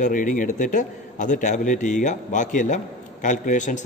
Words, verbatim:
Reading എടുത്തിട്ട് അത് tabulate ചെയ്യുക. ബാക്കിയെല്ലാം കാൽക്കുലേഷൻസ്